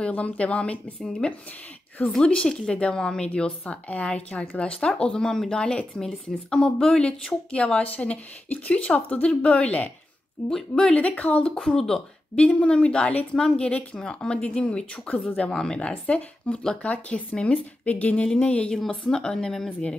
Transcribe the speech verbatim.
koyalım, devam etmesin gibi. Hızlı bir şekilde devam ediyorsa eğer ki arkadaşlar, o zaman müdahale etmelisiniz. Ama böyle çok yavaş, hani iki üç haftadır böyle. Bu böyle de kaldı, kurudu. Benim buna müdahale etmem gerekmiyor. Ama dediğim gibi çok hızlı devam ederse mutlaka kesmemiz ve geneline yayılmasını önlememiz gerekiyor.